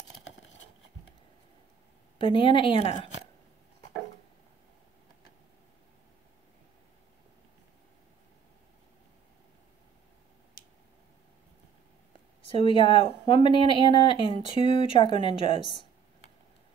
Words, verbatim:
Banana Anna. So we got one Banana Anna and two Choco Ninjas.